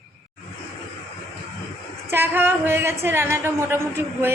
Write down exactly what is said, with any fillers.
চা খাওয়া হয়ে গেছে, রান্নাটা মোটামুটি হয়ে